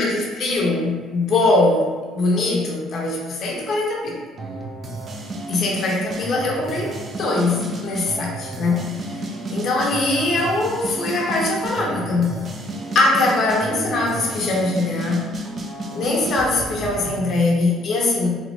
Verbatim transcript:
frio, bom, bonito, tava tipo cento e quarenta pila. E cento e quarenta pila eu comprei dois nesse site, né? Então ali eu fui na parte econômica. Até agora nem sinal desse pijama chegar, nem sinal desse pijama ser entregue. E assim,